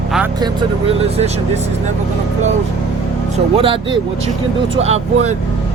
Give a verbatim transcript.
I came to the realization this is never going to close. So what I did, what you can do to avoid